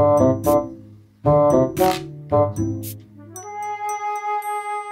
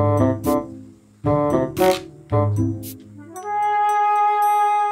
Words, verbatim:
(no speech)